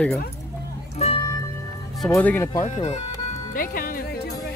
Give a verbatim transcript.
There you go. So what, are they gonna park or what? They kind of.